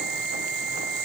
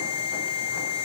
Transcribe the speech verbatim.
(no speech)